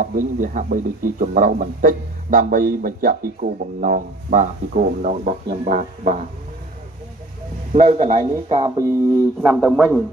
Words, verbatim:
vinh về hạ bay được chi chùm rau mình tích đam bay mình chạm pico bằng non ba pico bằng non bọc nhầm ba ba nơi cái này ní ca pi năm tầng mình